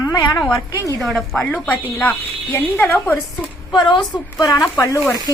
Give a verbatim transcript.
செம்மையான ஒர்க்கிங். இதோட பல்லு பாத்தீங்களா எந்த அளவுக்கு ஒரு சூப்பரோ சூப்பரான பல்லு ஒர்க்கிங்.